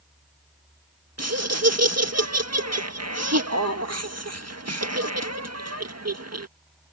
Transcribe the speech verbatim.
Oh.